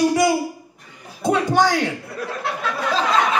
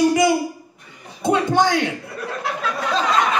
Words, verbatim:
you do? Quit playing.